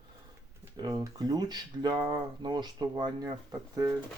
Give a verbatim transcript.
ключ для налаштування петель.